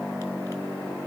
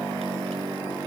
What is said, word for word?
(no speech)